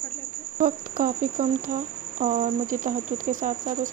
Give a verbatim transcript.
वक्त काफ़ी कम था और मुझे तहज्जुद के साथ साथ